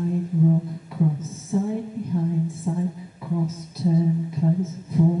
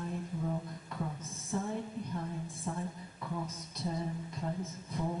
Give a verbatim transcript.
Side, rock, cross, side, behind, side, cross, turn, close, forward.